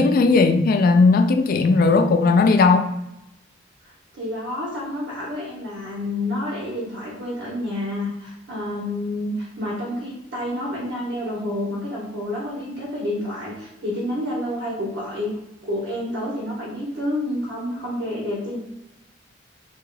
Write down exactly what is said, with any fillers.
hay cái gì? Hay là nó kiếm chuyện rồi rốt cuộc là nó đi đâu? Thì đó, xong nó bảo với em là nó để điện thoại quên ở nhà, ờm, mà trong khi tay nó vẫn đang đeo đồng hồ, mà cái đồng hồ đó có liên kết với điện thoại, thì tin nhắn Zalo hay cuộc gọi của em tới thì nó vẫn biết chứ không không để đẹp tin